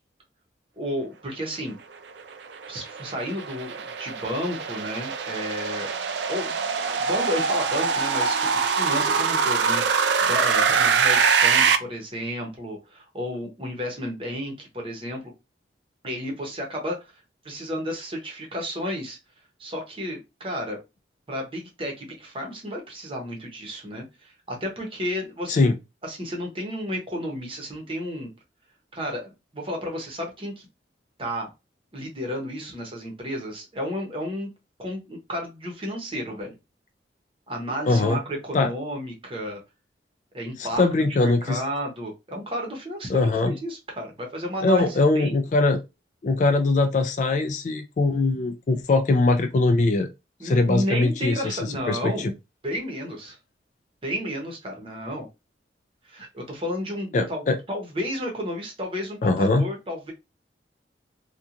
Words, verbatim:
O porque assim, s saindo do de banco, né, eh, ou banco eu ia falar banco, né, mas tipo de finança como um todo, né, ba uma hedge fund, por exemplo, ou um investment bank, por exemplo, aí você acaba precisando dessas certificações. Só que, cara, para Big Tech e Big Pharma você não vai precisar muito disso, né. Até porque você Sim. assim, você não tem um economista, você não tem um cara, vou falar para você, sabe quem que tá liderando isso nessas empresas? É um é um com um cara de um financeiro, velho. Análise Aham. Tá. macroeconômica, eh, Você tá impacto de brincando que s mercado, é um cara do financeiro que faz Aham. isso, cara. Vai fazer uma É um é análise um bem um cara um cara do data science com com foco em macroeconomia. N Seria nem basicamente tem isso, essa essa sua não, perspectiva? bem menos, bem menos, cara, não. Eu tô falando de um É tal é talvez um economista, talvez um Aham. contador, talve